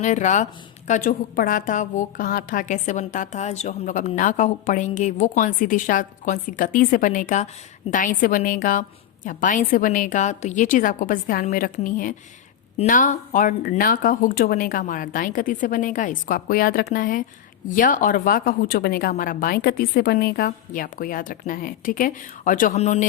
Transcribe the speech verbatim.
र का जो हुक पढ़ा था वो कहाँ था, कैसे बनता था। जो हम लोग अब ना का हुक पढ़ेंगे वो कौन सी दिशा, कौन सी गति से बनेगा, दाईं से बनेगा या बाईं से बनेगा, तो ये चीज़ आपको बस ध्यान में रखनी है। ना और ना का हुक जो बनेगा हमारा दाईं गति से बनेगा, इसको आपको याद रखना है। या और वा का हुक जो बनेगा हमारा बाईं गति से बनेगा, ये आपको याद रखना है, ठीक है। और जो हम लोगों ने